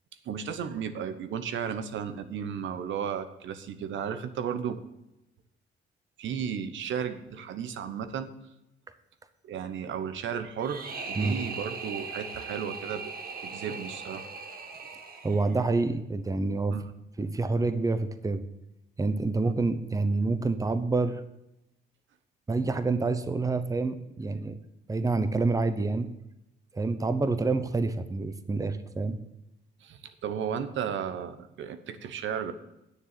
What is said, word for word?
ومش لازم يبقى يكون شعر مثلًا قديم أو اللي هو كلاسيكي ده، عارف أنت برضه في الشعر الحديث عامةً يعني أو الشعر الحُر ليه برضه حتّة حلوة كده بتجذبني الصراحة. هو ده حقيقي يعني هو إمم. في في حرية كبيرة في الكتابة، يعني أنت أنت ممكن يعني ممكن تعبّر بأي حاجة أنت عايز تقولها فاهم، يعني بعيدًا عن الكلام العادي يعني، فاهم، تعبّر بطريقة مختلفة من من الآخر فاهم. طب هو أنت ب بتكتب شعر؟